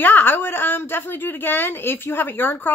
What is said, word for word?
Yeah, I would um definitely do it again. If you haven't yarn crawl